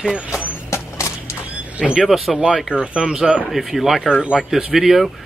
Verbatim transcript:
And give us a like or a thumbs up if you like our like this video.